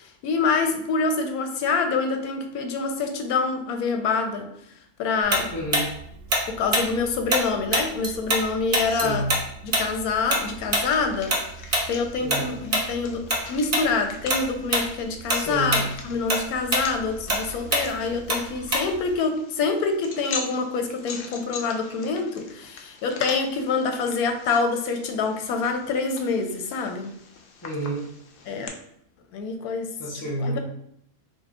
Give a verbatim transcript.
E mais, por eu ser divorciada, eu ainda tenho que pedir uma certidão averbada pra... Uhum. Por causa do meu sobrenome, né? Meu sobrenome era de, casa, de casada, então eu tenho, tenho misturado. Tem um documento que é de casado, meu nome de casado, outro de solteiro. Aí eu tenho que, sempre que, eu, sempre que tem alguma coisa que eu tenho que comprovar documento, eu tenho que mandar fazer a tal da certidão, que só vale três meses, sabe? Uhum. É, aí coisa... Assim, ainda...